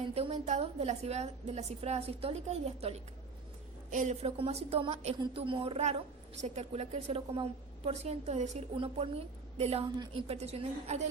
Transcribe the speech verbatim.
aumentado de la cifra, de la cifra sistólica y diastólica. El nefrocomacitoma es un tumor raro, se calcula que el cero coma uno por ciento, es decir, uno por mil de las hipertensiones arteriales